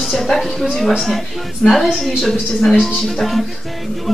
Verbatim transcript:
Takich ludzi właśnie znaleźli, żebyście znaleźli się w takim